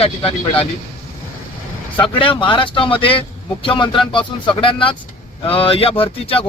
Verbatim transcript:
त्या ठिकाणी मिळाली. सगळ्या महाराष्ट्रामध्ये मुख्यमंत्र्यांपासून सगळ्यांनाच या भरतीच्या